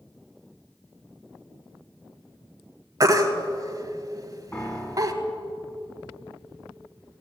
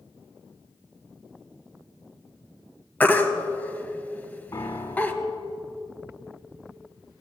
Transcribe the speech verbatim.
(no speech)